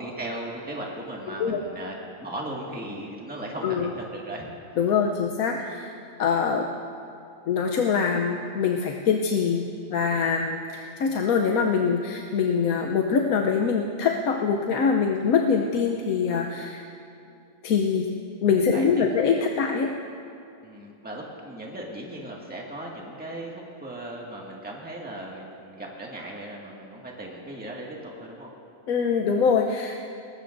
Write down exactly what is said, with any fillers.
đi theo cái kế hoạch của mình mà mình, à, bỏ luôn thì nó lại không thành hiện Ừm, thực được rồi. đúng rồi, chính xác. Ờ, nói chung là mình phải kiên trì và chắc chắn rồi nếu mà mình mình, ờ, một lúc nào đấy mình thất vọng, gục ngã và mình mất niềm tin thì, ờ thì mình sẽ Phải rất là tìm dễ thất bại ấy. ừm, và lúc những cái dĩ nhiên là sẽ có những cái khúc, ơ, mà mình cảm thấy là, ừm, gặp trở ngại, ờ, mà mình cũng phải tìm một cái gì đó để tiếp tục thôi, đúng hông? Ừm, đúng rồi.